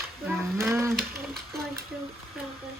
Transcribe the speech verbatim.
Mm-hmm.